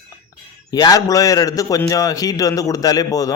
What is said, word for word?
ஏர் blower எடுத்து கொஞ்சம் heat வந்து கொடுத்தாலே போதும்.